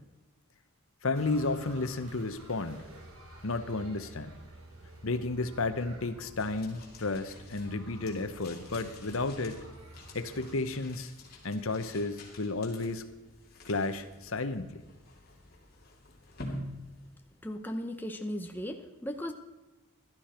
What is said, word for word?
Families often listen to respond, not to understand. Breaking this pattern takes time, trust, and repeated effort, but without it, expectations and choices will always clash silently. True communication is rare because